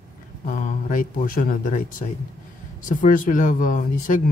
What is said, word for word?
uh, right portion of the right side. So first we'll have uh, the segment.